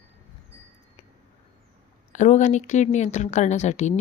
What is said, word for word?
रोग आणि कीड नियंत्रण करण्यासाठी